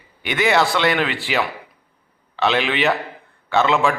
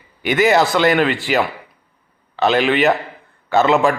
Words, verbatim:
ఇదే అసలైన విజయం. హల్లెలూయా. కర్రలు